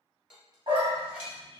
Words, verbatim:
(no speech)